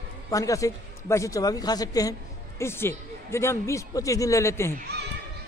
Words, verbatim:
पान का सेक बासी चबा भी खा सकते हैं। इससे यदि हम बीस पच्चीस दिन ले लेते हैं